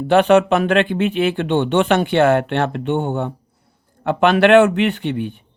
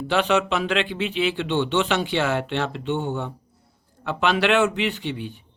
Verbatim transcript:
दस और पंद्रह के बीच एक दो दो संख्या है तो यहाँ पे दो होगा। अब पंद्रह और बीस के बीच